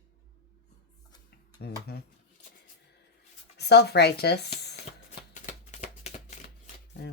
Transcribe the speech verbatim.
Mm-hmm. Self-righteous.